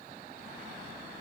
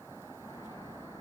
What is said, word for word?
(no speech)